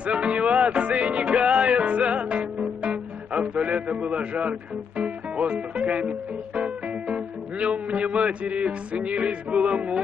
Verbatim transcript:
Сомневаться и не каяться. А в то лето было жарко, воздух каменный. Днем мне матери снились было муки.